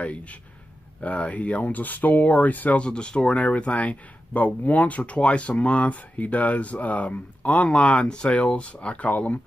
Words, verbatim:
age. Uh, he owns a store. He sells at the store and everything. But once or twice a month, he does um, online sales, I call them.